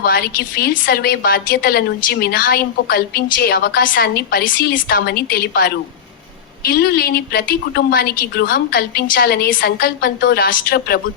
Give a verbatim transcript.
వారికి field survey బాధ్యతల నుంచి మినహాయింపు కల్పించే అవకాశాన్ని పరిశీలిస్తామని తెలిపారు. ఇల్లు లేని ప్రతి కుటుంబానికి గృహం కల్పించాలనే సంకల్పంతో రాష్ట్ర ప్రభుత్వం